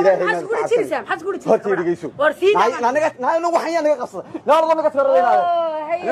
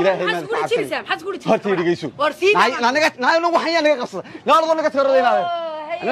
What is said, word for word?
maxaad ku jirtaa maxaad ku jirtaa hortiirigiisu war sii naan naga naan ugu hayaan naga qasay naan naga tirada